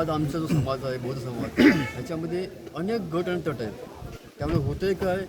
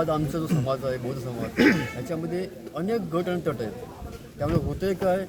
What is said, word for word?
आमचा जो समाज आहे बौद्ध समाज याच्यामध्ये अनेक गट आणि तट आहेत. त्यामुळे होते काय